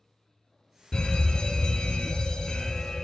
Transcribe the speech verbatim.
(no speech)